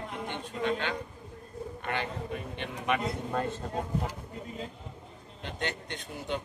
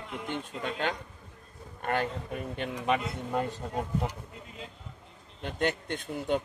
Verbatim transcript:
তিনশো টাকা আড়াই ঘন্টা ইন্ডিয়ান মার্জিন মাইশা কবুতর, দেখতে সুন্দর,